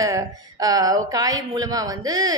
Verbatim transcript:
காய் மூலமாக வந்து